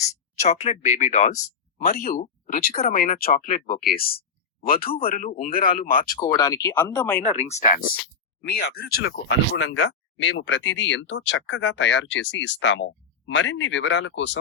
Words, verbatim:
Chocolates, chocolate baby dolls మరియు రుచికరమైన chocolate bouquets. వధూవరులు ఉంగరాలు మార్చుకోవడానికి అందమైన రింగ్ స్టాండ్స్. మీ అభిరుచులకు అనుగుణంగా మేము ప్రతిదీ ఎంతో చక్కగా తయారు చేసి ఇస్తాము. మరిన్ని వివరాల కోసం